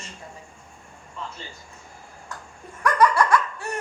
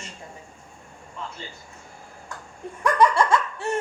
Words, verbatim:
Bakit?